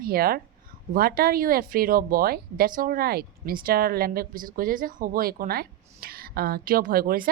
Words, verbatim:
here. What are you afraid of, boy? That's all right. Mister Lambeck পিছত কৈছে যে হ'ব একো নাই, কিয় ভয় কৰিছা?